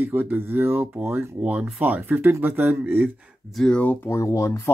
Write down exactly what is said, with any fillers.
equal to zero point one five. fifteen percent is zero point one five.